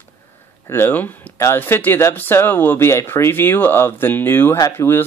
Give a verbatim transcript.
Hello. Uh, the fiftieth episode will be a preview of the new Happy Wheels